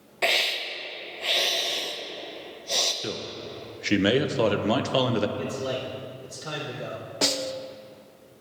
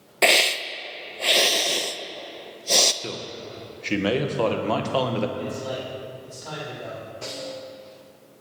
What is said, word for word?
Still, she may have thought it might fall into the... It's late. It's time to go.